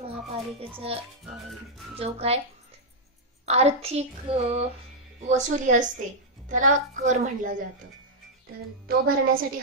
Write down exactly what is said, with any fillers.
महापालिकेचा जो काय आर्थिक वसुली असते त्याला कर म्हणलं जातं, तर तो भरण्यासाठी